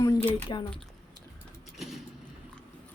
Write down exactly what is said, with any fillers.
문제 있잖아.